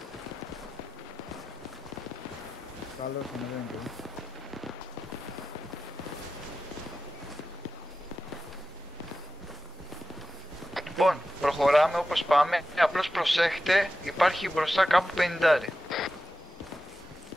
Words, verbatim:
కాల్లో సమయండి Λοιπόν, προχωράμε όπως πάμε, απλώς προσέχτε, υπάρχει μπροστά κάπου πενήντα.